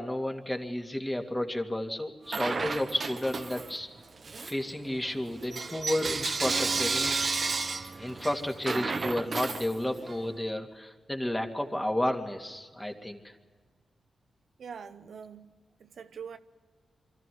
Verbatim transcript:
no one can easily approachable. So shortage of student that's facing issue. Then poor infrastructure means infrastructure is poor, not developed over there. Then lack of awareness, I think. Yeah, no, it's a true.